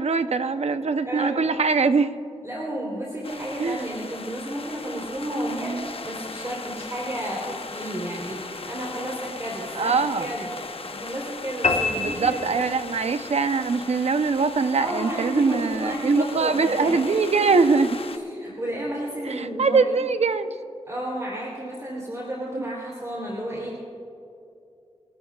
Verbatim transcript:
رايتر عمالة بتروح تفتن على كل حاجة دي. لا وبصي في حاجة تانية يعني كنت بس ممكن اخلصهم مواضيع بس مش شرط مش حاجة يعني انا خلصت كذا اه خلصت كذا بالظبط. ايوه لا معلش انا مش لله وللوطن، لا انت لازم في المقابل هتديني كام والاقيها بحس ان هتديني كام اه معاكي مثلا السؤال ده برضه معاه حصانة اللي هو ايه